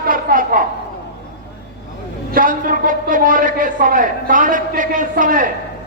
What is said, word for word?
करता था। चंद्रगुप्त मौर्य के समय, चाणक्य के समय